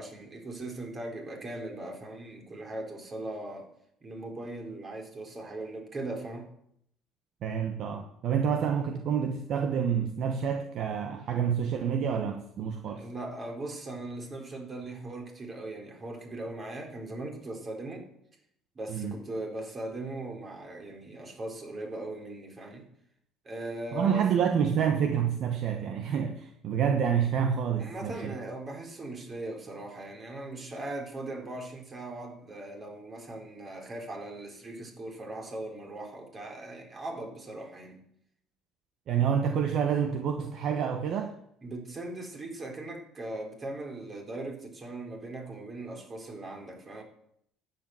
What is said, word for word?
عشان الايكو سيستم بتاعك يبقى كامل بقى، فاهم؟ كل حاجة توصلها من الموبايل، عايز توصل حاجة من كده، فاهم؟ فهمت. اه طب انت مثلا ممكن تكون بتستخدم سناب شات كحاجه من السوشيال ميديا ولا ما بتستخدموش خالص؟ لا بص، انا السناب شات ده ليه حوار كتير قوي، يعني حوار كبير قوي معايا. كان زمان كنت بستخدمه، بس كنت امم بستخدمه مع يعني اشخاص قريبة قوي مني، فاهم؟ وانا آه، لحد دلوقتي مش فاهم فكره سناب شات يعني بجد يعني مش فاهم خالص سناب شات. عامة بحسه مش ليا بصراحة، يعني أنا مش قاعد فاضي أربعة وعشرين ساعة وأقعد آه، لو مثلا خايف على الستريك سكور فأروح أصور مروحة وبتاع، يعني عبط بصراحة يعني. يعني هو انت كل شويه لازم تبوست حاجه او كده؟ بتسند ستريكس أكنك آه، بتعمل دايركت تشانل ما بينك وما بين الأشخاص اللي عندك، فاهم؟